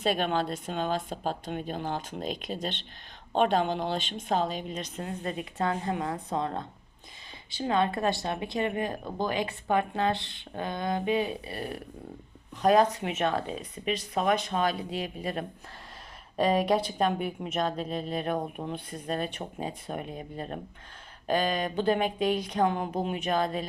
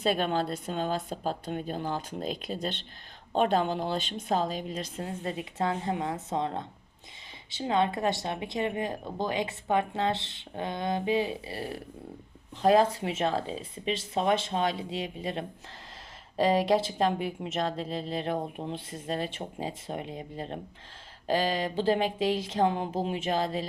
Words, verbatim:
Instagram adresim ve WhatsApp hattım videonun altında eklidir. Oradan bana ulaşım sağlayabilirsiniz dedikten hemen sonra. Şimdi arkadaşlar bir kere bir, bu ex partner e, bir e, hayat mücadelesi, bir savaş hali diyebilirim. E, gerçekten büyük mücadeleleri olduğunu sizlere çok net söyleyebilirim. E, bu demek değil ki ama bu mücadele